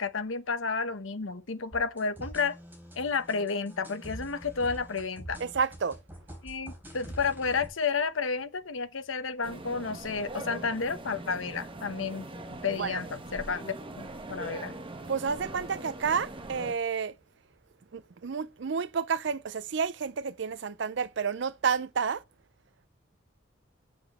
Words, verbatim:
acá también pasaba lo mismo, tipo para poder comprar en la preventa, porque eso es más que todo en la preventa. Exacto. Entonces, para poder acceder a la preventa tenías que ser del banco, no sé, o Santander o Falabella, también pedían bueno, ser banco de Falabella. Pues haz de cuenta que acá eh, muy, muy poca gente, o sea, sí hay gente que tiene Santander, pero no tanta